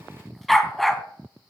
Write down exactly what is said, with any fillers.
(no speech)